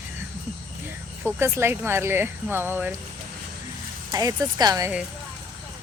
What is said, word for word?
Focus light मारली आहे मामावर. ह्याचंच काम आहे हे.